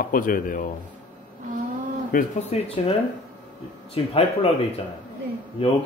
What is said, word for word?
바꿔줘야 돼요. 아... 그래서 포스트잇은 지금 바이폴라로 돼 있잖아요. 네. 여기